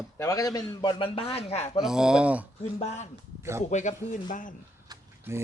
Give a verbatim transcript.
แต่ว่าก็จะเป็นบอลบ้านๆค่ะเพราะเราปลูกแบบพื้นบ้านเราปลูกไว้กับพื้นบ้าน